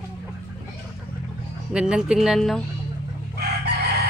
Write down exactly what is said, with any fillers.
Gandang tingnan, no?